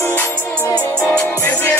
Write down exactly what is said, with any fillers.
This is